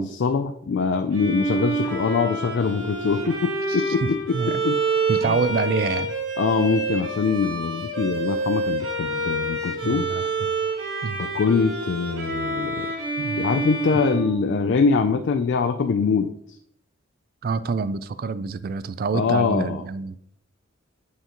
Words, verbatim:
الصلاة ما ما اشغّلش قرآن، أقعد أشغّل أم كلثوم. متعوّد عليها يعني. آه ممكن عشان والدتي الله يرحمها كانت بتحب أم كلثوم، فكنت عارف أنت الأغاني عامةً ليها علاقة بالmood. آه طبعًا بتفكّرك بذكريات واتعوّدت على ال آه. يعني